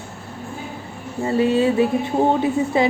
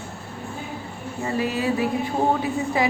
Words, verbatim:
ये देखिए छोटी सी स्टैंड